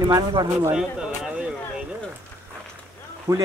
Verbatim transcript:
माथि पठाउनु भयो